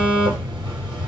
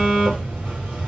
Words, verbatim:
(no speech)